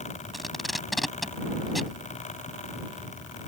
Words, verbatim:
(no speech)